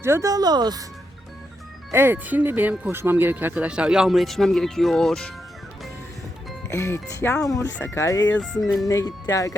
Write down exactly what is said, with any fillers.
Cadalos. Evet, şimdi benim koşmam gerekiyor arkadaşlar. Yağmur'a yetişmem gerekiyor. Evet, Yağmur Sakarya Yazısı'nın önüne gitti arkadaşlar.